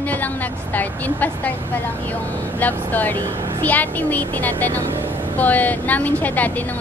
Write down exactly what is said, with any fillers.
Ano lang nag-start, yun pa-start pa lang yung love story. Si Ate May, tinatanong ko namin siya dati nung